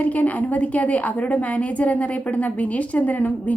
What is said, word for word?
അനുവദിക്കാതെ അവരുടെ മാനേജർ എന്നറിയപ്പെടുന്ന ബിനീഷ് ചന്ദ്രനും